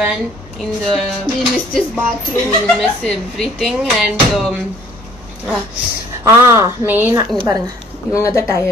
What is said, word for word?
And in the we missed this bathroom. We will miss everything and um, ah, main. You are the tired.